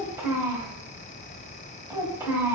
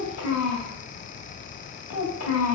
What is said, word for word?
Peppa. Peppa.